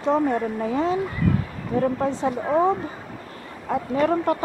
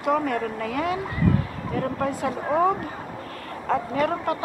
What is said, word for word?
So, meron na yan. Meron pa sa loob. At meron pa